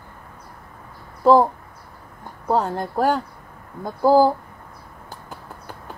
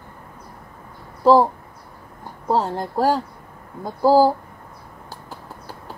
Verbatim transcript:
뽀, 뽀 안 할 거야? 엄마 뽀.